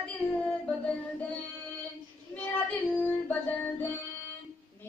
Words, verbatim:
दिल बदल दे, मेरा दिल बदल दे।